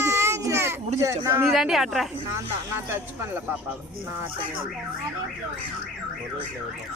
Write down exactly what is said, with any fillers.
நீ தாண்டி ஆட்டுற. நான் தான் நான் டச் பண்ணல பாப்பா. நான்